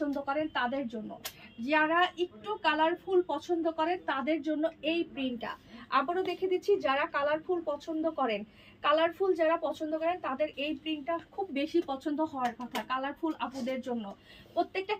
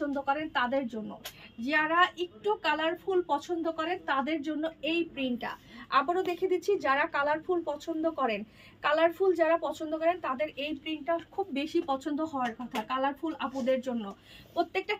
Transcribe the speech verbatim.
পছন্দ করেন তাদের জন্য, যারা একটু কালারফুল পছন্দ করেন তাদের জন্য এই প্রিন্টটা। আবারও দেখে দিচ্ছি, যারা কালারফুল পছন্দ করেন কালারফুল যারা পছন্দ করেন তাদের এই প্রিন্টটা খুব বেশি পছন্দ হওয়ার কথা, কালারফুল আপুদের জন্য। প্রত্যেকটা